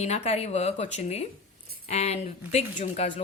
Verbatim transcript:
meenakari work వచ్చింది and big jhumkas లో